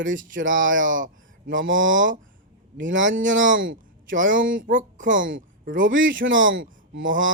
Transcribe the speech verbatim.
হরিশ্চরায় নম নীলাঞ্জনং চয়ং প্রক্ষং রবিশনং মহা